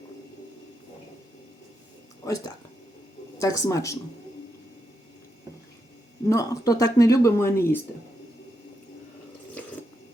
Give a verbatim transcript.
Ось так. Так смачно. Ну, хто так не любить, може не їсти.